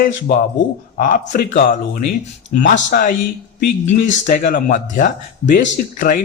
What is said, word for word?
మహేష్ బాబు ఆఫ్రికాలోని Maasai pygmies తెగల మధ్య బేసిక్ ట్రైన్